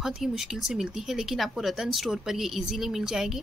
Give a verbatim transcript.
बहुत ही मुश्किल से मिलती है, लेकिन आपको रतन स्टोर पर ये इजीली मिल जाएगी।